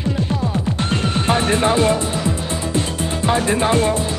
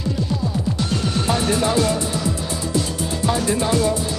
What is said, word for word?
I did not walk. I did not walk.